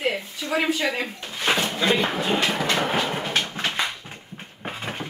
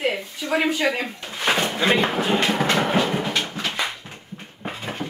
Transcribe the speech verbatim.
Ce vorim și eu de...